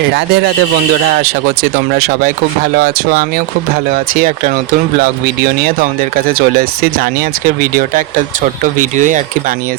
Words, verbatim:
राधे राधे बंधुरा आशा करছি তোমরা সবাই খুব ভালো আছো। আমিও খুব ভালো আছি। একটা নতুন ব্লগ ভিডিও নিয়ে তোমাদের কাছে চলে এসেছি। জানি আজকের ভিডিওটা একটা ছোট্ট ভিডিওই আর কি বানিয়েছি।